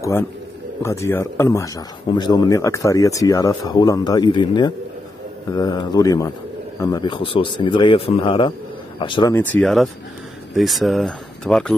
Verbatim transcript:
كان غديار المهجر ومجدو مني أكثرية سيارة في هولندا إيديني ذو ليمان. أما بخصوص يعني تغير في النهار عشرة سيارات ليس تبارك الله.